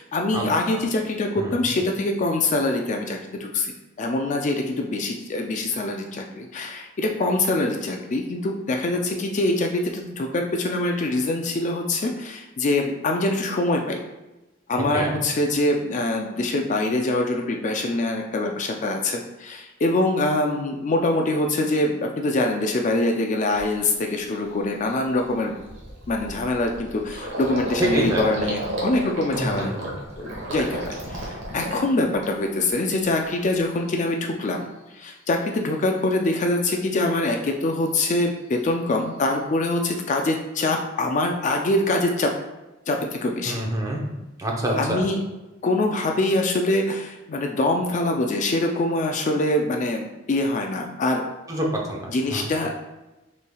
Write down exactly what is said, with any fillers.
আমি আচ্ছা। আগে যে চাকরিটা হুম। করতাম সেটা থেকে কম সেলারিতে আমি চাকরিতে ঢুকছি। এমন না যে এটা কিন্তু বেশি আ বেশি সেলারির চাকরি। এটা কম সেলারির চাকরি। কিন্তু দেখা যাচ্ছে কি যে এই চাকরিতে ঢোকার পেছনে আমার একটা রিজন ছিল হচ্ছে যে আমি যেন একটু সময় পাই। আমার ওকে। হচ্ছে যে আ দেশের বাইরে যাওয়ার জন্য প্রিপারেশন নেওয়ার একটা ব্যাপার-স্যাপার আছে। এবং আম মোটামুটি হচ্ছে যে আপনি তো জানেন দেশের বাইরে যাইতে গেলে আইএলটিএস থেকে শুরু করে নানান রকমের মানে ঝামেলার কিন্তু ডকুমেন্টেশন যেতেই রেডি হয়। করা নিয়ে অনেক রকমের ঝামেলা যাইতে হয়। এখন ব্যাপারটা হইতেছে যে চাকরিটা যখন কিনা আমি ঢুকলাম, চাকরিতে ঢোকার পরে দেখা যাচ্ছে কি যে আমার একে তো হচ্ছে বেতন কম, তারপরে হচ্ছে কাজের চাপ আমার আগের কাজের চাপ চাপের থেকেও বেশি। হুম, হুম। আচ্ছা, আচ্ছা। আমি কোনোভাবেই আসলে মানে দম ফেলাবো যে সেরকমও আসলে মানে ইয়ে হয় না। আর সুযোগ পাচ্ছেন না। হুম। জিনিসটা